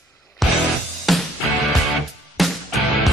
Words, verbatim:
(no speech)